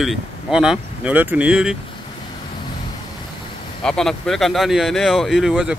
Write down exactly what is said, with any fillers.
Hili, unaona eneo letu ni hili. Hapa nakupeleka ndani ya eneo ili uweze